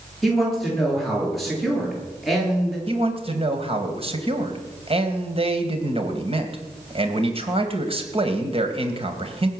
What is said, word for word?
He wants to know how it was secured, and he wants to know how it was secured, and they didn't know what he meant. And when he tried to explain their incomprehension,